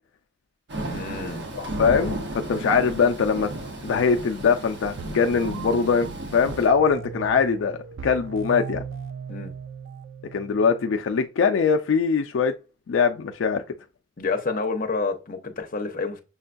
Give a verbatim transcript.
فاهم؟ فانت مش عارف بقى انت لما ده هيقتل ده فانت هتتجنن برضه ده. فاهم؟ في الاول انت كان عادي ده كلب ومات يعني، مم. لكن دلوقتي بيخليك يعني في شويه لعب مشاعر كده. دي اصلا اول مره ممكن تحصل لي في اي